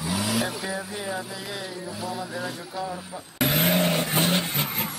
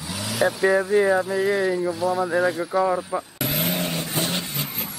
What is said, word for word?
F P V, amiguinho, vamos fazer aqui o corpo.